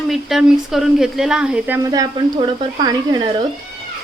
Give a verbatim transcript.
मीठ तर मिक्स करून घेतलेला आहे, त्यामध्ये आपण थोडंफार पाणी घेणार आहोत